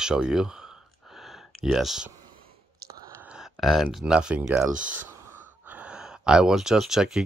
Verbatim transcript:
show you. Yes, and nothing else. I was just checking